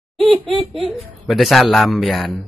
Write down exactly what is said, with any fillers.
Beda salam Bian.